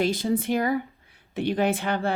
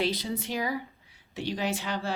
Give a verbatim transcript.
Stations here that you guys have that